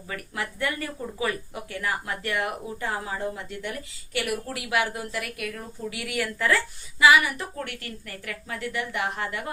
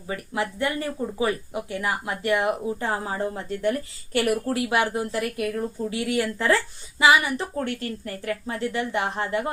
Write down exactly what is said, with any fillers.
ಬಿಡಿ, ಮಧ್ಯದಲ್ಲಿ ನೀವು ಕುಡ್ಕೊಳ್ಳಿ, ಓಕೆನಾ. ಮಧ್ಯ ಊಟ ಮಾಡೋ ಮಧ್ಯದಲ್ಲಿ ಕೆಲವರು ಕುಡಿಬಾರ್ದು ಅಂತಾರೆ, ಕೆಲವರು ಕುಡೀರಿ ಅಂತಾರೆ. ನಾನಂತೂ ಕುಡಿತೀನಿ ಸ್ನೇಹಿತರೆ. ಮಧ್ಯದಲ್ಲಿ ದಾಹ ಆದಾಗ